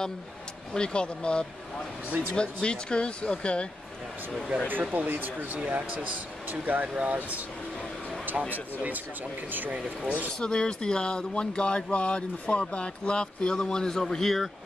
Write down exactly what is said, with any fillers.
Um, what do you call them? Uh, lead screws. Lead screws, okay. Yeah, so we've got a triple lead screw Z-axis, two guide rods, tops of the lead screws unconstrained, of course. So there's the uh, the one guide rod in the far back left. The other one is over here.